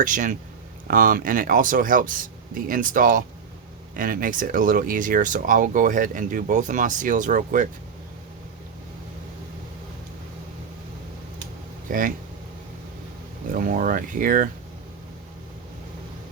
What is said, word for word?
friction, um, and it also helps the install, and it makes it a little easier. So I will go ahead and do both of my seals real quick. Okay, a little more right here.